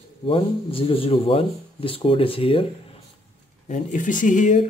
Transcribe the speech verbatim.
one zero zero one. This code is here, and if you see here,